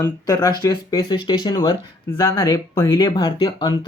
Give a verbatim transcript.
आंतरराष्ट्रीय स्पेस स्टेशनवर जाणारे पहिले भारतीय अंतर